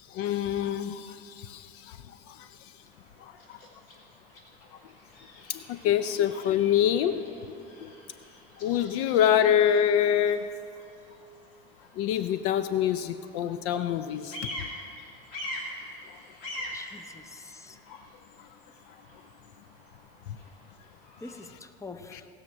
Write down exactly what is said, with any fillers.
Mm, okay, so for me, would you rather live without music or without movies? Jesus, this is tough.